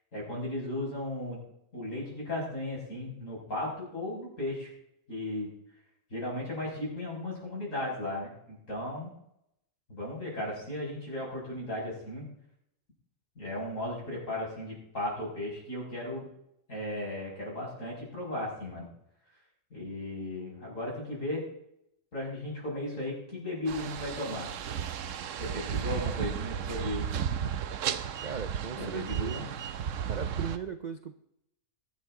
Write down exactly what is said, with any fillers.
É quando eles usam o leite de castanha, assim, no pato ou no peixe, que geralmente é mais típico em algumas comunidades lá, né? Então, vamos ver, cara, se a gente tiver a oportunidade assim, é um modo de preparo assim de pato ou peixe que eu quero, é, quero bastante provar, assim, mano. E agora tem que ver pra gente comer isso aí, que bebida a gente vai tomar. Você pesquisou alguma coisinha sobre Cara, com sobre bebida? certeza. Cara, a primeira coisa que eu